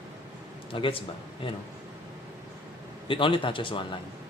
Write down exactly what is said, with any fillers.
Nagets ba? Ayan o. It only touches one line.